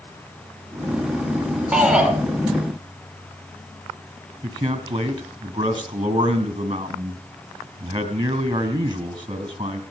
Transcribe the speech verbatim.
We camped late, abreast the lower end of the mountain, and had nearly our usual satisfying